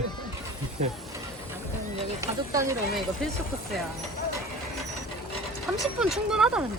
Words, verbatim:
여기 가족 단위로 오면 이거 필수 코스야. 삼십 분 충분하다 근데.